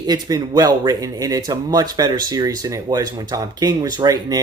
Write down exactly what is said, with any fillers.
It's been well written, and it's a much better series than it was when Tom King was writing it.